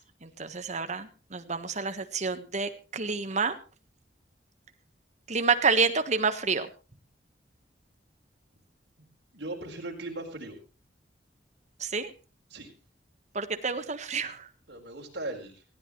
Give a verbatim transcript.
Entonces ahora nos vamos a la sección de clima. ¿Clima caliente o clima frío? Yo prefiero el clima frío. ¿Sí? Sí. ¿Por qué te gusta el frío? Pero me gusta el,